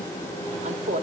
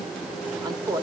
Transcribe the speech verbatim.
unquote